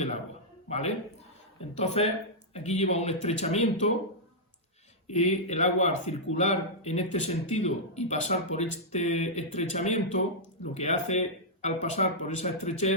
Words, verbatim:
del agua, ¿vale? Entonces, aquí lleva un estrechamiento y el agua al circular en este sentido y pasar por este estrechamiento, lo que hace al pasar por esa estrechez